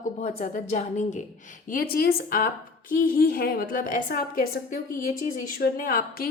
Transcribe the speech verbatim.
को बहुत ज़्यादा जानेंगे। ये चीज़ आपकी ही है, मतलब ऐसा आप कह सकते हो कि ये चीज़ ईश्वर ने आपकी